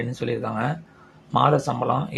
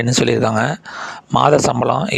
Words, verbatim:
என்ன சொல்லியிருக்காங்க, மாத சம்பளம்